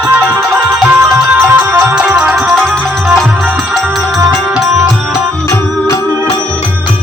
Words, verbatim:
(no speech)